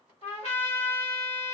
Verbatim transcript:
(no speech)